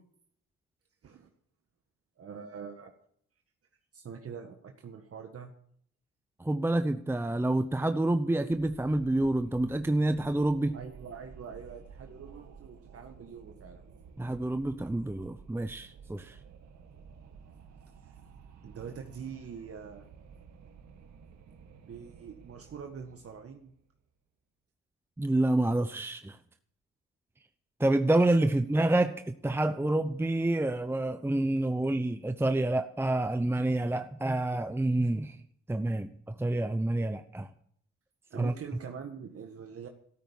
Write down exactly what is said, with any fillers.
آه، استنى كده اتاكد من الحوار ده. خد بالك انت، لو اتحاد اوروبي اكيد بتتعامل باليورو، انت متاكد ان هي اتحاد اوروبي؟ ايوه ايوه ايوه، اتحاد اوروبي بت- وبتتعامل باليورو فعلا. اتحاد اوروبي بتتعامل باليورو، ماشي خش. دولتك دي آه، بي- مشهوره بالمصارعين. لا ما اعرفش. طب الدولة اللي في دماغك اتحاد أوروبي؟ آه، نقول إيطاليا لأ، ألمانيا لأ. مم، تمام، إيطاليا ألمانيا لأ. انت فرنسا. ممكن كمان